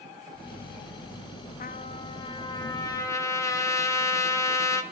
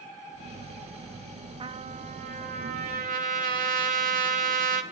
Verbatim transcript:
(no speech)